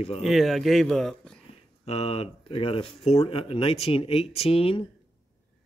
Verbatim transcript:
Yeah, I gave up. Uh, I got a, four, a nineteen eighteen